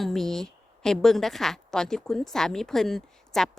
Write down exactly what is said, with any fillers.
มีให้เบิ่งนะคะตอนที่คุณสามีเพิ่นจับ